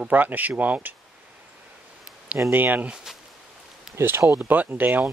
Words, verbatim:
brightness you want. And then just hold the button down